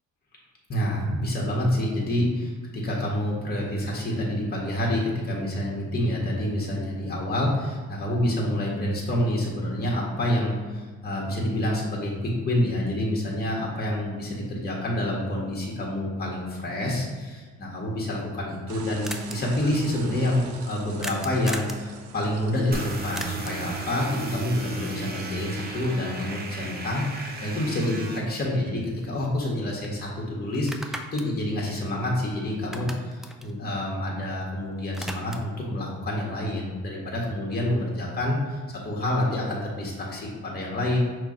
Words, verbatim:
Nah, bisa banget sih. Jadi ketika kamu prioritisasi tadi di pagi hari ketika misalnya meeting ya tadi misalnya di awal, nah kamu bisa mulai brainstorm nih sebenarnya apa yang, eee, bisa dibilang sebagai quick win ya. Jadi misalnya apa yang bisa dikerjakan dalam kondisi kamu paling fresh, nah kamu bisa lakukan itu dan bisa pilih sih sebenarnya yang, eee, beberapa yang paling mudah dilakukan. Supaya apa, itu kamu benar-benar bisa ngerjain satu dan kamu bisa tenang, dan itu bisa jadi traction ya. Jadi ketika, "Oh aku sudah nyelesain satu to do list," itu jadi ngasih semangat sih. Jadi kamu, mmm, ada kemudian semangat untuk melakukan yang lain, daripada kemudian mengerjakan satu hal nanti akan terdistraksi kepada yang lain.